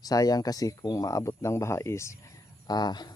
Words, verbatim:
sayang kasi kung maabot ng baha is uh,